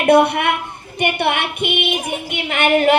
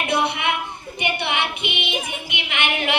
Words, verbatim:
ડોહા તે તો આખી જિંદગી મારું